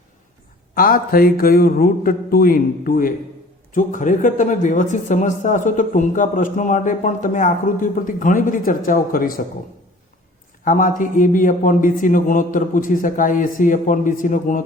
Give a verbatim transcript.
આ થઈ ગયું રૂટ ટુ ઇન્ટુ એ. જો ખરેખર તમે વ્યવસ્થિત સમજતા હશો તો ટૂંકા પ્રશ્નો માટે પણ તમે આકૃતિ ઉપરથી ઘણી બધી ચર્ચાઓ કરી શકો. આમાંથી એ બી અપોન બીસીનો ગુણોત્તર પૂછી શકાય, એસી અપોન બીસીનો ગુણોત્તર